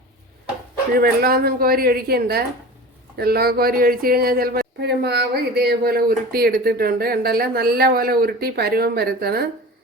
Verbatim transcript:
ഇത് വെള്ളമൊന്നും കോരി ഒഴിക്കണ്ട. വെള്ളമൊക്കെ കോരി ഒഴിച്ചു കഴിഞ്ഞാൽ ചിലപ്പോൾ ഇപ്പോഴും മാവ് ഇതേപോലെ ഉരുട്ടി എടുത്തിട്ടുണ്ട്. ഉണ്ടല്ലോ, നല്ല പോലെ ഉരുട്ടി പരുവം വരുത്തണം.